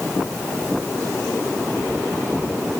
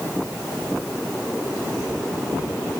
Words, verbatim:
(no speech)